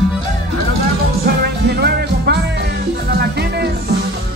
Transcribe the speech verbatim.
(no speech)